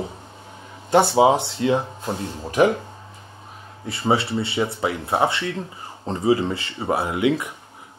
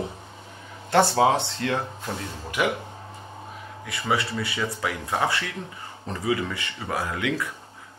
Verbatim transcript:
Das war's hier von diesem Hotel. Ich möchte mich jetzt bei Ihnen verabschieden und würde mich über einen Link